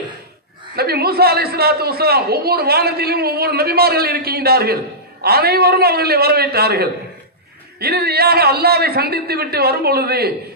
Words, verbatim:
நபி மூசா அலைஹிஸ்ஸலாத்து வஸலாம் ஒவ்வொரு வானத்திலும் ஒவ்வொரு நபிமார்கள் இருக்கின்றார்கள். அனைவரும் அவர்களை வரவேற்றார்கள். இறுதியாக அல்லாஹ்வை சந்தித்து விட்டு வரும் பொழுது